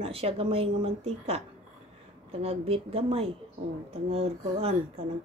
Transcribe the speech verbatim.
Na siya gamay nga mantika. Tangag bit gamay. O, tangag kuan. Kanang